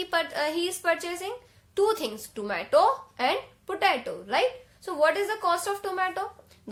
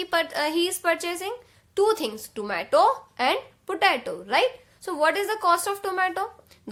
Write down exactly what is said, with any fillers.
But uh, he is purchasing two things, tomato and potato, right? So what is the cost of tomato?